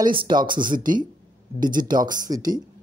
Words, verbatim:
toxicity, digitoxicity,